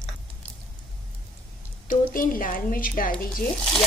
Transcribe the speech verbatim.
दो तीन लाल मिर्च डाल दीजिए या